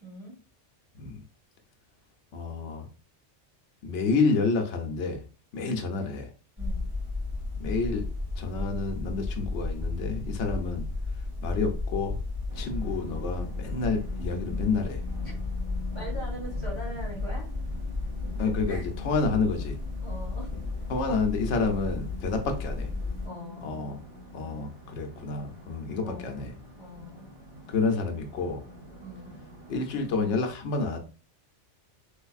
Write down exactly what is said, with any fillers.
음. 음. 어, 매일 연락하는데 매일 전화를 해. 음. 매일 전화하는 남자친구가 있는데 이 사람은 말이 없고 친구 너가 맨날 이야기를 맨날 해. 말도 안 하면서 전화를 하는 거야? 아니 그러니까 이제 통화는 하는 거지. 어. 통화는 하는데 이 사람은 대답밖에 안 해. 어. 어, 어 그랬구나. 응, 이것밖에 안 해. 어. 그런 사람이 있고 음. 일주일 동안 연락 한 번 안